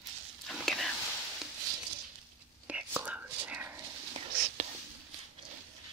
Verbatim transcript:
I'm gonna get closer, just